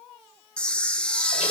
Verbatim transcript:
(no speech)